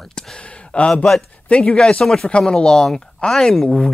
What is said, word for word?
Uh, but thank you guys so much for coming along. I'm